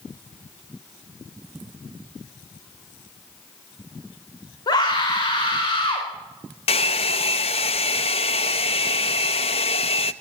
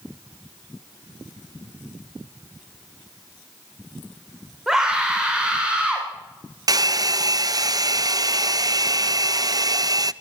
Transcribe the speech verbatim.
(no speech)